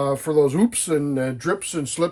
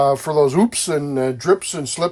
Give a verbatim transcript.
uh, for those oops and uh, drips and slips.